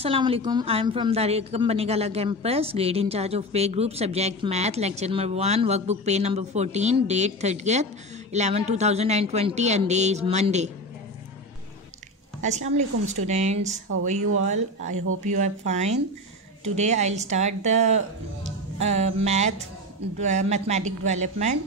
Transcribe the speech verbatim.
Assalamualaikum. I am from Darul Banigala campus, grade in charge of play group, subject math, lecture number one, workbook page number fourteen, date thirtieth eleven two thousand twenty and day is Monday. Assalamualaikum students, how are you all? I hope you are fine. Today I'll start the uh, math uh, mathematic development.